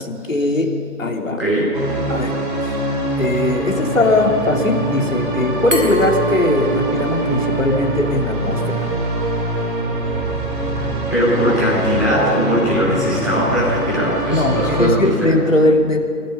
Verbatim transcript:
Así que ahí va. Ok. A ver, eh, esta está fácil. Dice, eh, ¿cuál es el gas que respiramos principalmente en la atmósfera? ¿Pero por cantidad o porque lo necesitamos para respirar? Pues, No, es decir, dentro del, de-